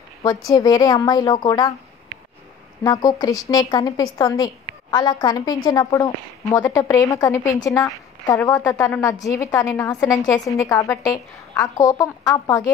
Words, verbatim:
వచ్చే వేరే అమ్మాయిలో కూడా నాకు కృష్ణే కనిపిస్తుంది. అలా కనిపించినప్పుడు మొదట ప్రేమ కనిపించిన తర్వాత తను నా జీవితాన్ని నాశనం చేసింది కాబట్టే ఆ కోపం, ఆ పగే